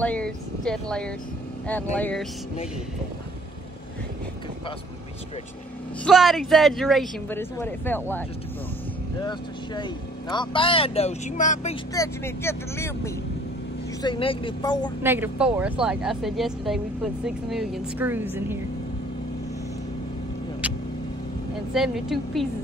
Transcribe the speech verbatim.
Layers, dead layers, and layers. Negative four. Could possibly be stretching it. Slight exaggeration, but it's what it felt like. Just a grunt. Just a shade. Not bad though. She might be stretching it just a little bit. You say negative four? Negative four. It's like I said yesterday, we put six million screws in here. Yeah. And seventy-two pieces